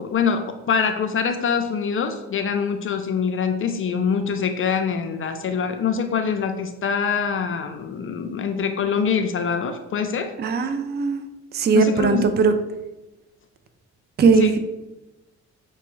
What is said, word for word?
Bueno, para cruzar a Estados Unidos llegan muchos inmigrantes y muchos se quedan en la selva. No sé cuál es la que está mm, entre Colombia y El Salvador, ¿puede ser? Ah, sí, No de sé cómo pronto, se... pero ¿qué, Sí.